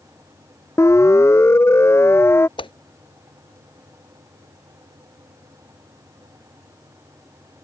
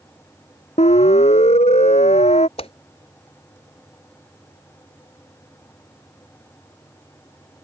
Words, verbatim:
(no speech)